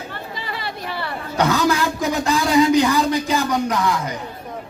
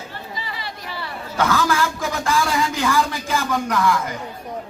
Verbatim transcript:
तो हम आपको बता रहे हैं बिहार में क्या बन रहा है।